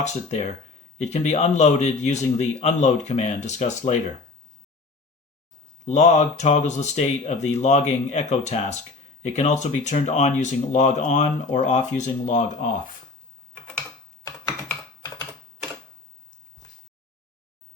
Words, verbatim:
it there. It can be unloaded using the unload command discussed later. Log toggles the state of the logging echo task. It can also be turned on using log on or off using log off.